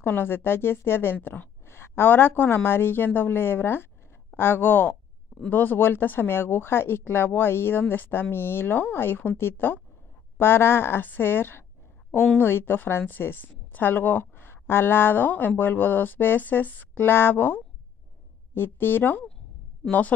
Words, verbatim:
con los detalles de adentro. Ahora con amarillo en doble hebra hago dos vueltas a mi aguja y clavo ahí donde está mi hilo, ahí juntito, para hacer un nudito francés. Salgo al lado, envuelvo dos veces, clavo y tiro. No